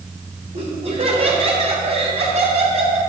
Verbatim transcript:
(no speech)